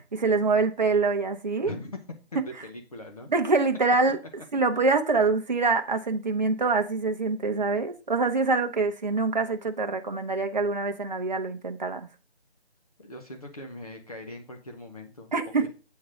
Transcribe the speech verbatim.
y se les mueve el pelo y así. De película, ¿no? De que literal, si lo pudieras traducir a, a sentimiento, así se siente, ¿sabes? O sea, sí es algo que si nunca has hecho, te recomendaría que alguna vez en la vida lo intentaras. Yo siento que me caería en cualquier momento. Ok.